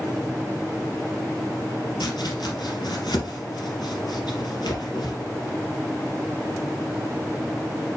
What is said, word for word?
(no speech)